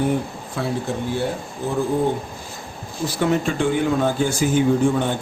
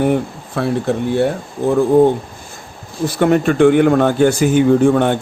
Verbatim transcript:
find कर लिया है और वो उसका मैं ट्यूटोरियल बना के ऐसे ही वीडियो बना